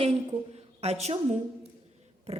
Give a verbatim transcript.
маленьку. А чому?